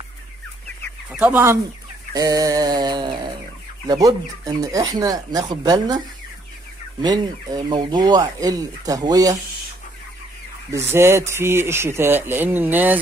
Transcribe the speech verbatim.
فطبعا آه لابد ان احنا ناخد بالنا من موضوع التهوية بالذات في الشتاء، لان الناس